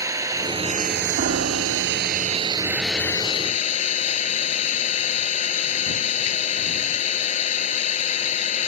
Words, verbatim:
(no speech)